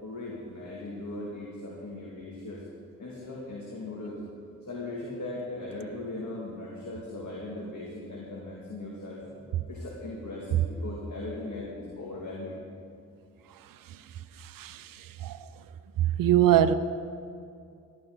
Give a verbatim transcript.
Korean and you will eat something nutritious instead of instant noodles. Celebration that adulthood in a nutshell, surviving the basic and convincing yourself. It's uh, impressive because everything else is overwhelming. You are